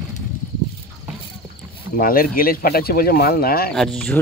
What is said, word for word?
মালের গেলেজ ফাটাচ্ছে বলছে, মাল না আর